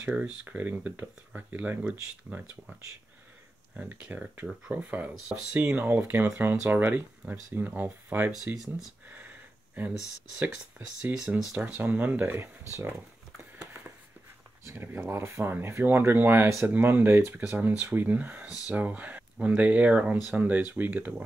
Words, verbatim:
commentaries, creating the Dothraki language, the Night's Watch, and character profiles. I've seen all of Game of Thrones already. I've seen all five seasons, and the sixth season starts on Monday, so it's gonna be a lot of fun. If you're wondering why I said Monday, it's because I'm in Sweden, so when they air on Sundays we get to watch